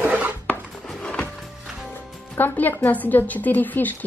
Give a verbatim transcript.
В комплект у нас идет четыре фишки